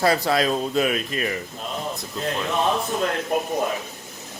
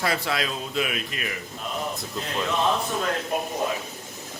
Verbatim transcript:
Sometimes I order here. Oh, it's a good point. 예,